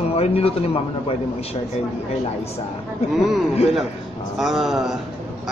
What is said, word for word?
Ano niluto ni Mama na pwede mong i-share kay, kay Liza? Mm, okay lang. Ah... Uh,